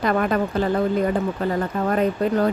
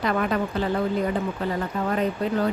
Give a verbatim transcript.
టమాటా ముక్కలలో ఉల్లిగడ్డ ముక్కలలో కవర్ అయిపోయి